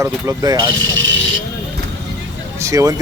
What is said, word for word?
उपलब्ध आहे आज शेवंती